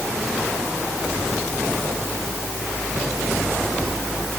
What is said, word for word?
(no speech)